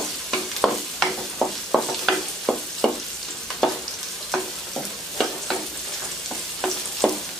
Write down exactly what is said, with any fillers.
(no speech)